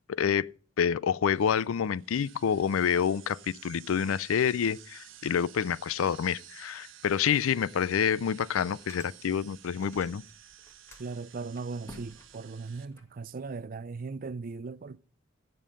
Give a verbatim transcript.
eh, eh, o juego algún momentico o me veo un capitulito de una serie y luego pues me acuesto a dormir. Pero sí, sí, me parece muy bacano pues ser activos, me parece muy bueno. Claro, claro, no, bueno, sí, por lo menos en tu caso la verdad es entendible